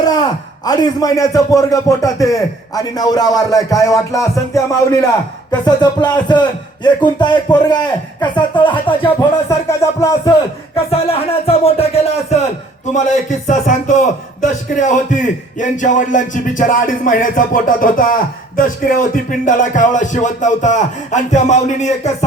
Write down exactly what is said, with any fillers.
अडीच महिन्याचं पोरग पोटात आहे आणि नवरा वारलाय. काय वाटलं असन त्या माऊलीला, कसं जपला असन. एकुलता एक पोरगा आहे, कसा तळ हाताच्या फोडासारखा जपला असल, कसा लहानाचा मोठा केला असल. तुम्हाला एक किस्सा सांगतो. दशक्रिया होती, यांच्या वडिलांची बिचारा अडीच महिन्याचा पोटात होता. दशक्रिया होती, पिंडाला कावळा शिवत नव्हता आणि त्या माऊलीने एकच